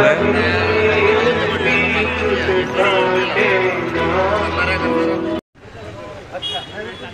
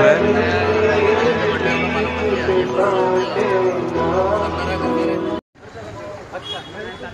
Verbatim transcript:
है।